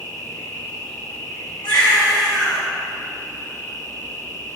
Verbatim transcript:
(no speech)